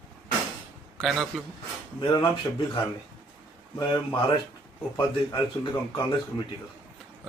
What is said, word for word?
काय नाव आपलं? मेरा नाम शब्बीर खान है, मैं महाराष्ट्र उपाध्यक्ष कांग्रेस कमेटी का।